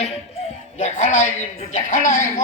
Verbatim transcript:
দেখা নাই কিন্তু দেখা নাই।